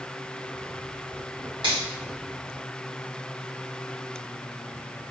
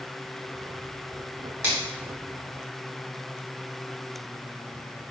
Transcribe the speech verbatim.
(no speech)